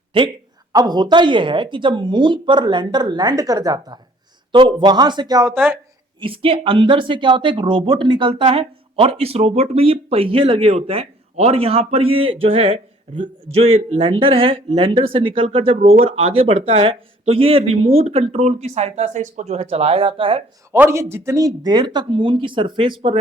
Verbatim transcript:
ठीक। अब होता यह है कि जब मून पर लैंडर लैंड कर जाता है तो वहां से क्या होता है, इसके अंदर से क्या होता है, एक रोबोट निकलता है और इस रोबोट में ये पहिए लगे होते हैं और यहां पर ये जो है जो ये लैंडर है, लैंडर से निकलकर जब रोवर आगे बढ़ता है तो ये रिमोट कंट्रोल की सहायता से इसको जो है चलाया जाता है और ये जितनी देर तक मून की सरफेस पर